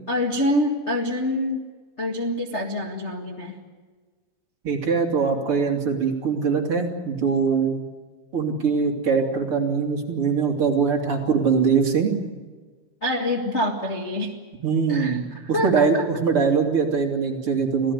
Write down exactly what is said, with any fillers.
अर्जुन अर्जुन अर्जुन के साथ जाना चाहूंगी मैं। ठीक है, तो आपका ये आंसर बिल्कुल गलत है। जो उनके कैरेक्टर का नेम उस मूवी में होता है वो है ठाकुर बलदेव सिंह। अरे बाप रे। हम्म उसमें डायल उसमें डायलॉग भी आता है इवन एक जगह तो वो